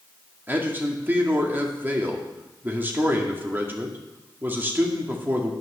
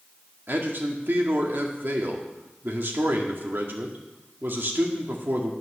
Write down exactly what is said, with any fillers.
Adjutant Theodore F. Vail, the historian of the regiment, was a student before the